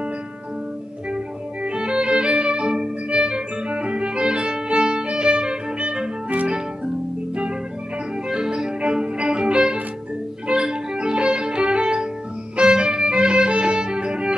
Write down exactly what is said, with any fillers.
(no speech)